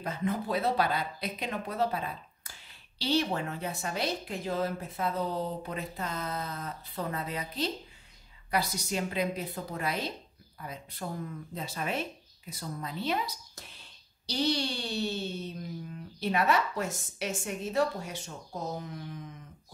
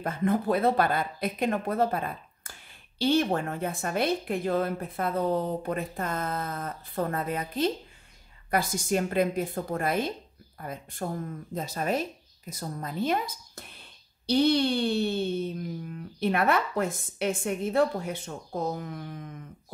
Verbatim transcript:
no puedo parar, es que no puedo parar. Y bueno, ya sabéis que yo he empezado por esta zona de aquí, casi siempre empiezo por ahí. A ver, son, ya sabéis que son manías. Y, y nada, pues he seguido pues eso, con...